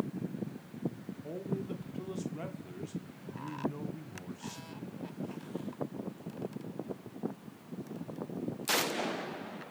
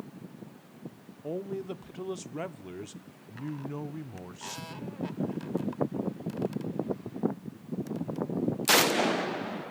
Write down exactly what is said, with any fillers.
Only the pitiless revelers knew no remorse.